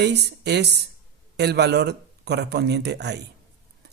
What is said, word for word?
seis es el valor correspondiente ahí.